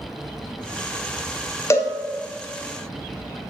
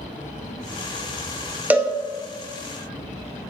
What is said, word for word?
(no speech)